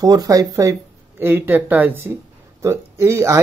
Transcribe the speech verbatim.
Four five five eight একটা আইসি। তো এই